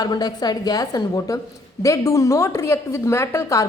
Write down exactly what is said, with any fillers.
carbon dioxide gas and water, they do not react with metal, carbon